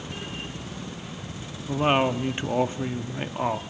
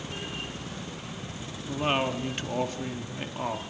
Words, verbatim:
Allow me to offer you my all.